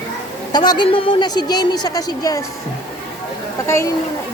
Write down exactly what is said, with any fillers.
Tawagin mo muna si Jamie saka si Jess. Pakainin mo na.